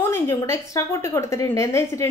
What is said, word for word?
മൂന്ന് ഇഞ്ചും കൂടെ എക്സ്ട്രാ കൂട്ടി കൊടുത്തിട്ടുണ്ട്. എന്താ വെച്ചിട്ടുണ്ടെങ്കിൽ